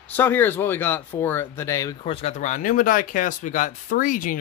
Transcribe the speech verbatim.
So here's what we got for the day. We, of course, got the Ron Newman die cast. We got three Junior